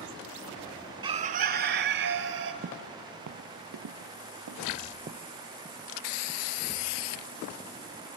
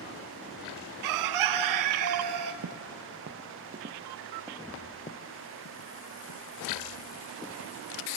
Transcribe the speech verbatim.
(no speech)